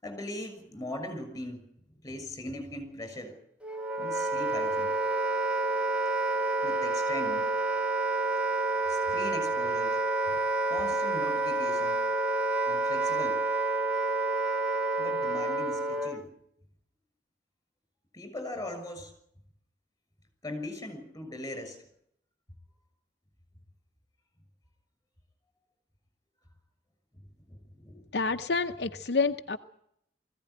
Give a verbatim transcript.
I believe modern routine places significant pressure on sleep hygiene with extreme screen exposure, constant notification, and flexible but demanding schedule. People are almost conditioned to delay rest. That's an excellent